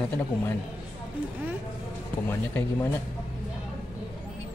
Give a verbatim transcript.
Ternyata ada kuman. Mm-mm. Kumannya kayak gimana?